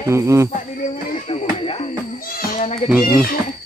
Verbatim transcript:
Heeh. Heeh.